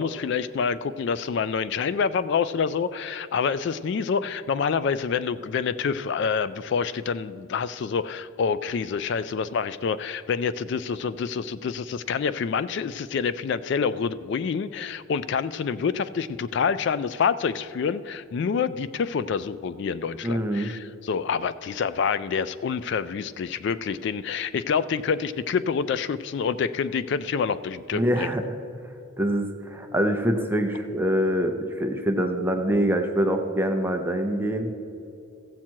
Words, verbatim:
musst vielleicht mal gucken, dass du mal einen neuen Scheinwerfer brauchst oder so. Aber es ist nie so. Normalerweise, wenn du, wenn der TÜV äh, bevorsteht, dann hast du so, oh Krise, scheiße, was mache ich nur, wenn jetzt das ist und das ist und das ist. Das kann ja für manche, ist es ja der finanzielle Ruin und kann zu einem wirtschaftlichen Totalschaden des Fahrzeugs führen. Nur die TÜV-Untersuchung hier in Deutschland. Mhm. So, aber dieser Wagen, der ist unverwüstlich, wirklich. Den, ich glaube, den könnte ich eine Klippe runterschubsen und der könnte, den könnte ich immer noch durch den TÜV bringen. Ja, das ist, also ich finde es wirklich, äh, ich finde ich find das Land mega. Ich würde auch gerne mal dahin gehen.